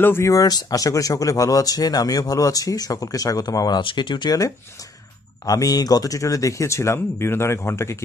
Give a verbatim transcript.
Hello viewers, আশা করি সকলে ভালো আছেন। আমিও ভালো আছি। সকলকে স্বাগতম আমার আজকের টিউটোরিয়ালে। আমি গত টিউটোরিয়ালে দেখিয়েছিলাম বিভিন্ন ধরনের ঘন্টাকে